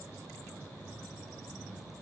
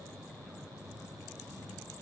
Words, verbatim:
(no speech)